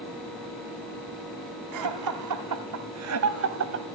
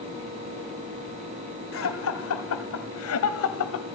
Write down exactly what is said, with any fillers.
(no speech)